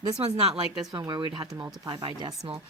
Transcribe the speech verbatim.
This one's not like this one where we'd have to multiply by decimal.